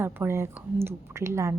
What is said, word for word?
তারপরে এখন দুপুরের লাঞ্চ